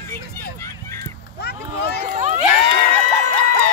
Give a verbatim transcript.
Block it, boys.